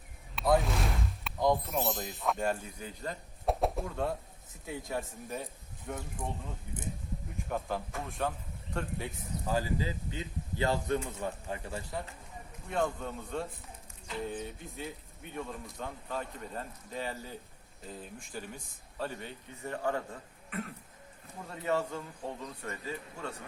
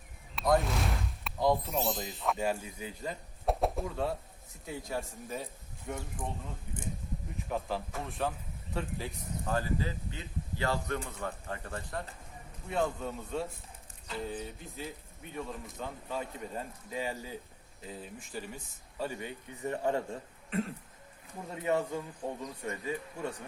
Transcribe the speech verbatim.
Ayvalık Altınova'dayız değerli izleyiciler. Burada site içerisinde görmüş olduğunuz gibi üç kattan oluşan triplex halinde bir yazlığımız var arkadaşlar. Bu yazlığımızı e, bizi videolarımızdan takip eden değerli e, müşterimiz Ali Bey bizleri aradı. Burada bir yazlığım olduğunu söyledi. Burasını